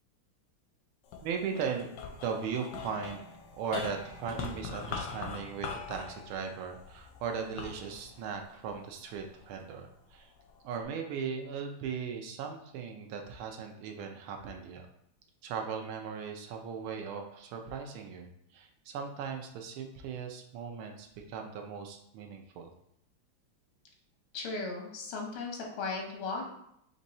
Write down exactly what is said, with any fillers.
Maybe the, the viewpoint, or that funny misunderstanding with the taxi driver, or the delicious snack from the street vendor. Or maybe it'll be something that hasn't even happened yet. Travel memories have a way of surprising you. Sometimes the simplest moments become the most meaningful. True, sometimes a quiet walk